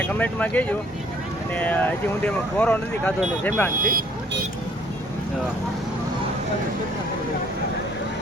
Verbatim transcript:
કમેન્ટમાં કહેજો. અને હજી હું એમાં કોરો નથી ખાધો એટલે જમ્યા નથી.